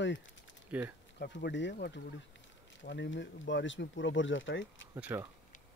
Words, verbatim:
ये काफ़ी बड़ी है वाटर बॉडी, पानी में बारिश में पूरा भर जाता है। अच्छा।